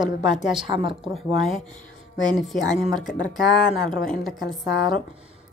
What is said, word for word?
الباتياش حمر قروح وايه وين في عني مركب دركان على الربع إن لك السارو